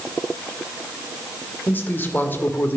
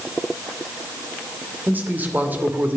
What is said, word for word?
It's these spots before the